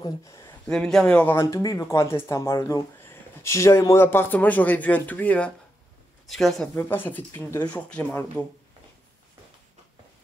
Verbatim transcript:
Vous allez me dire, mais on va avoir un toubib quand on teste en balle. Donc, si j'avais mon appartement, j'aurais vu un toubib. Hein. Parce que là, ça peut pas, ça fait depuis deux jours que j'ai mal au dos.